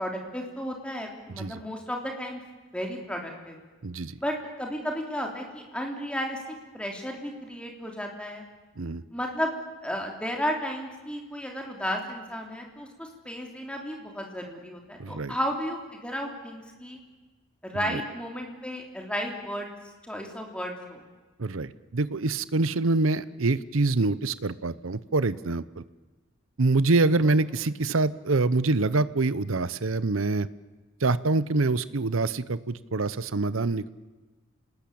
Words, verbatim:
Productive तो होता है, जी, जी। मतलब most of the times very productive. Ji, ji. But कभी-कभी क्या होता है कि अनरियलिस्टिक प्रेशर भी क्रिएट हो जाता है। हुँ, मतलब अ, देयर आर टाइम्स कि कोई अगर उदास इंसान है तो उसको स्पेस देना भी बहुत ज़रूरी होता है। तो right, how do you figure out things कि राइट, राइट मोमेंट पे right words, choice of words हो? राइट। देखो इस कंडीशन में मैं एक चीज़ नोटिस कर पाता हूँ, फॉर एग्ज़ाम्पल मुझे अगर मैंने किसी के साथ अ, मुझे लगा कोई उदास है, मैं चाहता हूँ कि मैं उसकी उदासी का कुछ थोड़ा-सा समाधान निक